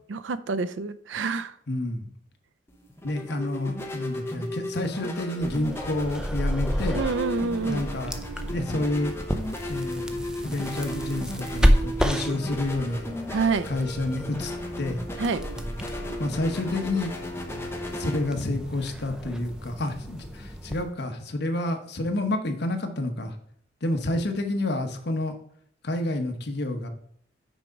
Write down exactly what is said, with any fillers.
よかったです。うん、であのなんだっけ最終的に銀行を辞めて、うんうんうん、なんか、ね、そういう、えー、ベンチャービジネスとかに投資をするような会社に移って、はいまあ、最終的にそれが成功したというかあ違うかそれはそれもうまくいかなかったのかでも最終的にはあそこの海外の企業が